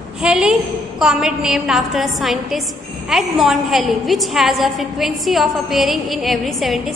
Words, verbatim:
Halley comet named after a scientist Edmond Halley, which has a frequency of appearing in every seventy